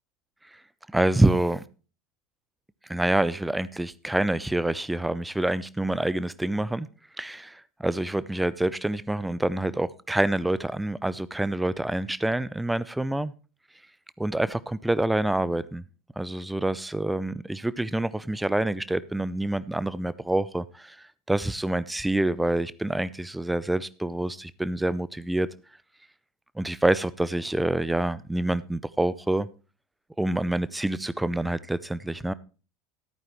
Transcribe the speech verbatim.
Also, na ja, ich will eigentlich keine Hierarchie haben. Ich will eigentlich nur mein eigenes Ding machen. Also, ich wollte mich halt selbstständig machen und dann halt auch keine Leute an also, keine Leute einstellen in meine Firma und einfach komplett alleine arbeiten. Also, so dass, ähm, ich wirklich nur noch auf mich alleine gestellt bin und niemanden anderen mehr brauche. Das ist so mein Ziel, weil ich bin eigentlich so sehr selbstbewusst, ich bin sehr motiviert und ich weiß auch, dass ich, äh, ja, niemanden brauche, um an meine Ziele zu kommen dann halt letztendlich, ne?